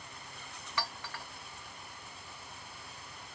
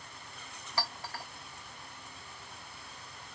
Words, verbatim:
(no speech)